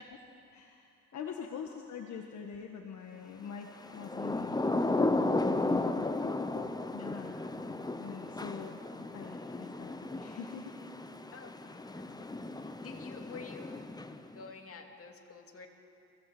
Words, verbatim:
I was supposed to start yesterday, but my mic wasn't yeah, and so I I started. Oh, that's fun. Did you were you going at those schools where